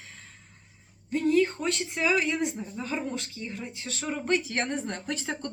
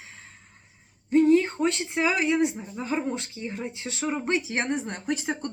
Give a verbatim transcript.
Мені хочеться, я не знаю, на гармошці грати. Що робити, я не знаю. Хочеться